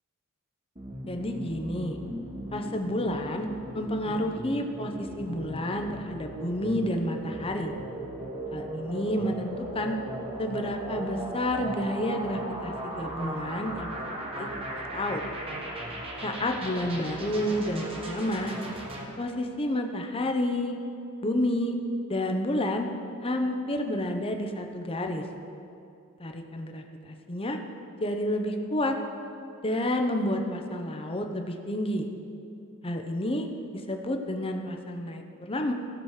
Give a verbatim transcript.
Jadi gini, fase bulan mempengaruhi posisi bulan terhadap bumi dan matahari. Hal ini menentukan seberapa besar gaya gravitasi gabungan yang terjadi di laut. Saat bulan baru dan purnama, posisi matahari, bumi, dan bulan hampir berada di satu garis. Tarikan gravitasinya jadi lebih kuat dan membuat pasang laut lebih tinggi. Hal ini disebut dengan pasang naik purnama.